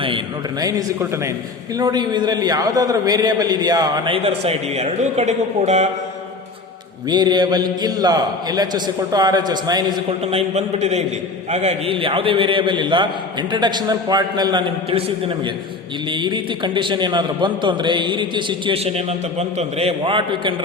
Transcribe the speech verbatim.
Nine ನೋಡ್ರಿ nine is equal to nine. ಇಲ್ಲಿ ನೋಡಿ ಇದರಲ್ಲಿ ಯಾವುದಾದ್ರೂ ವೇರಿಯೇಬಲ್ ಇದೆಯಾ? ನೈದರ್ ಸೈಡ್ ಎರಡೂ ಕಡೆಗೂ ಕೂಡ ವೇರಿಯೇಬಲ್ ಇಲ್ಲ. L H S equal to R H S nine is equal to nine ಬಂದ್ಬಿಟ್ಟಿದೆ ಇಲ್ಲಿ. ಹಾಗಾಗಿ ಇಲ್ಲಿ ಯಾವುದೇ ವೇರಿಯೇಬಲ್ ಇಲ್ಲ. ಇಂಟ್ರಡಕ್ಷನಲ್ ಪಾರ್ಟ್ನಲ್ಲಿ ನಾನು ನಿಮ್ಗೆ ತಿಳಿಸಿದ್ದೆ ನಿಮಗೆ. ಇಲ್ಲಿ ಈ ರೀತಿ ಕಂಡೀಷನ್ ಏನಾದರೂ ಬಂತು ಅಂದರೆ, ಈ ರೀತಿ ಸಿಚುವೇಶನ್ ಏನಂತ ಬಂತು ಅಂದರೆ, ವಾಟ್ ವಿ ಕ್ಯಾನ್